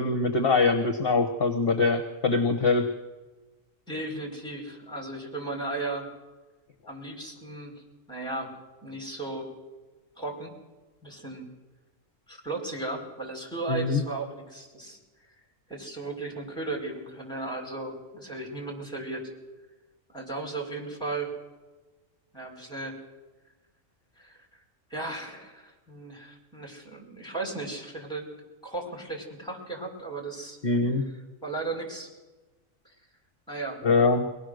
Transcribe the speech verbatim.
mit den Eiern ein bisschen aufpassen bei der, bei dem Hotel. Definitiv. Also ich habe meine Eier am liebsten, naja, nicht so trocken, ein bisschen schlotziger, weil das Rührei, das Mhm. war auch nichts. Das hättest du wirklich einem Köder geben können. Ja, also das hätte ich niemandem serviert. Also da muss auf jeden Fall ja, ein bisschen, ja, eine, ich weiß nicht, vielleicht hat der Koch einen schlechten Tag gehabt, aber das Mhm. war leider nichts. Naja. Ja.